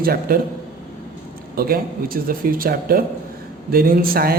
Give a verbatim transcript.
chapter, okay, which is the fifth chapter. Then in science